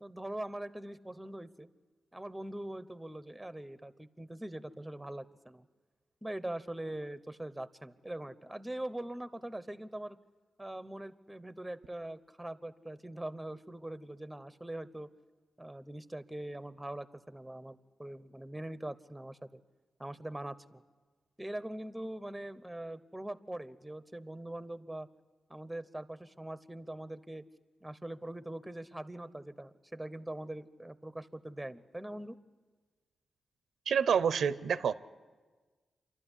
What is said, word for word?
তো ধরো আমার একটা জিনিস পছন্দ হয়েছে, আমার বন্ধু হয়তো বললো যে আরে এটা তুই কিনতেছিস, এটা তো আসলে ভালো লাগতেছে না, বা এটা আসলে তোর সাথে যাচ্ছে না, এরকম একটা। আর যে ও বললো না কথাটা, সেই কিন্তু আমার আহ, মনের ভেতরে একটা খারাপ একটা চিন্তা ভাবনা শুরু করে দিল যে না আসলে হয়তো আহ, জিনিসটাকে আমার ভালো লাগতেছে না, বা আমার পরে মানে মেনে নিতে পারছে না, আমার সাথে আমার সাথে মানাচ্ছে না। তো এরকম কিন্তু মানে আহ, প্রভাব পড়ে যে হচ্ছে বন্ধু বান্ধব বা আমাদের চারপাশের সমাজ কিন্তু আমাদেরকে আসলে প্রকৃতপক্ষে যে স্বাধীনতা যেটা, সেটা কিন্তু আমাদের আহ, প্রকাশ করতে দেয় না, তাই না বন্ধু? সেটা তো অবশ্যই। দেখো,